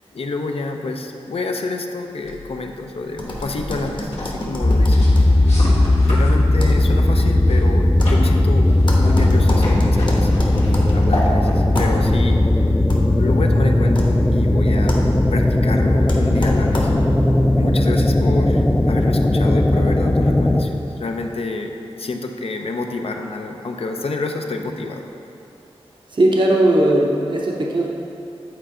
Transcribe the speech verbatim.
Y luego ya, pues, voy a hacer esto que comento, o de pasito a la vez, así como lo dices. Realmente suena fácil, pero yo me siento muy nervioso haciendo cosas, pero sí, lo voy a tomar en cuenta y voy a practicarlo día a día. Muchas gracias por haberme escuchado y por haber dado tu recomendación. Realmente siento que me motivaron, aunque estoy nervioso, estoy motivado. Sí, claro, estos pequeños